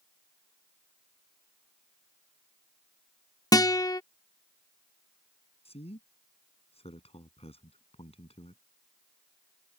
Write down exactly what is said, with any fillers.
"See?" said a tall peasant, pointing to it.